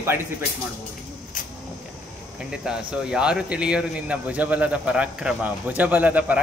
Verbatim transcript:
Participate ಮಾಡಬಹುದು. ಖಂಡಿತ. So ಯಾರು ತಿಳಿಯರು ನಿನ್ನ ಭುಜಬಲದ ಪರಾಕ್ರಮ, ಭುಜಬಲದ ಪರಾಕ್ರಮ